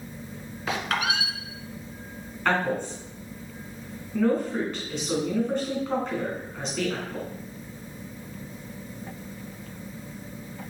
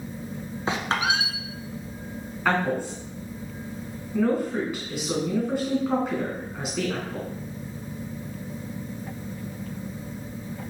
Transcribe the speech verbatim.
Apples. No fruit is so universally popular as the apple.